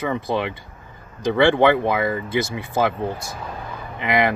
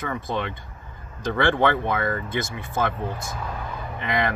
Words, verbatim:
are unplugged. The red white wire gives me five volts, and